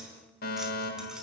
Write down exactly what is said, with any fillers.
(no speech)